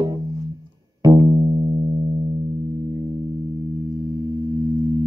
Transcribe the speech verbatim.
(no speech)